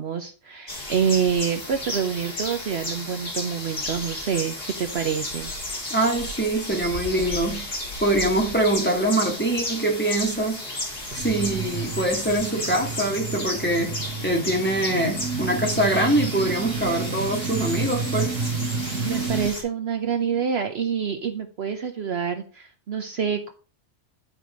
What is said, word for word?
eh, pues reunir todos y darle un bonito momento a José. ¿Qué te parece? Ay, sí, sería muy lindo. Podríamos preguntarle a Martín qué piensa, si puede ser en su casa, ¿viste? Porque él tiene una casa grande y podríamos caber todos sus amigos, pues. Me parece una gran idea y, y me puedes ayudar, no sé,